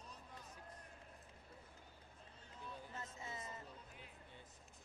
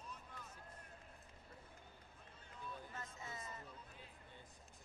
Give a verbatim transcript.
But uh